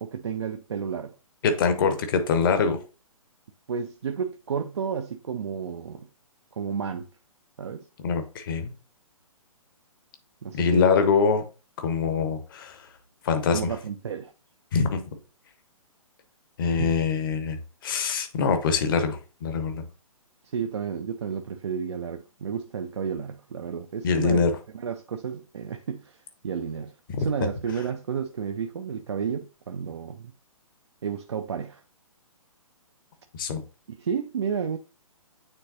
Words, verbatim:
o que tenga el pelo largo. ¿Qué tan corto y qué tan largo? Pues yo creo que corto, así como, como man, ¿sabes? Ok. No sé Y si largo como como fantasma. Rapunzel. Eh, no, pues sí, largo, largo, largo. Sí, yo también, yo también lo preferiría largo. Me gusta el cabello largo, la verdad. Y Es el una de las dinero. primeras cosas, eh, y el dinero. Es una de las primeras cosas que me fijo, el cabello, cuando he buscado pareja. Eso. Y sí, mira,